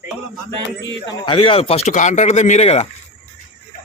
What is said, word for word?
అది కాదు, first contract మీరే కదా.